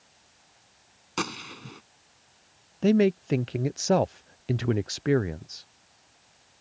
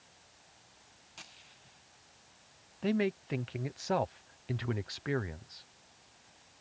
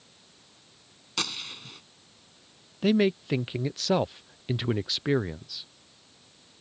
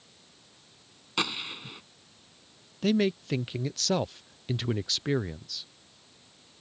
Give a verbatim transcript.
They make thinking itself into an experience.